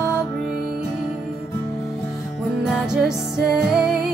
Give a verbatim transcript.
sorry when I just say